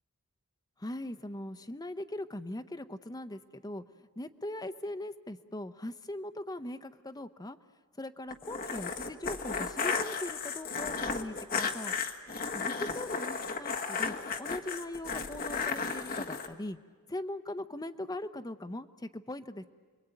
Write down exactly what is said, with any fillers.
はい、その信頼できるか見分けるコツなんですけど、ネットや エスエヌエス ですと発信元が明確かどうか、それから根拠や一時情報が記されているかどうかを確認してください。複数のインスタンスで同じ内容が報道されているかだったり、専門家のコメントがあるかどうかもチェックポイントです。